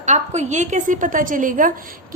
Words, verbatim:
आपको ये कैसे पता चलेगा